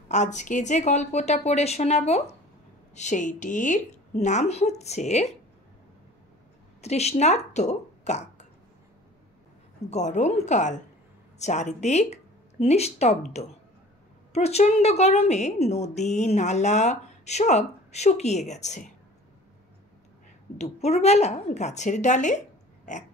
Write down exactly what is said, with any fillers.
আজকে যে গল্পটা পড়ে শোনাবো সেইটির নাম হচ্ছে তৃষ্ণার্ত কাক। গরমকাল, চারিদিক নিস্তব্ধ। প্রচণ্ড গরমে নদী নালা সব শুকিয়ে গেছে। দুপুরবেলা গাছের ডালে এক